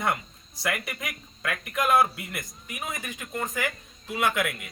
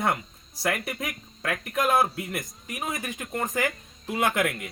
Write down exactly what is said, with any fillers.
हम scientific, practical और business तीनों ही दृष्टिकोण से तुलना करेंगे।